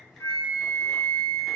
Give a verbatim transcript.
(no speech)